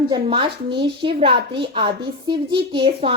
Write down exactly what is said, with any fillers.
जन्माष्टमी, शिवरात्रि आदि शिव जी के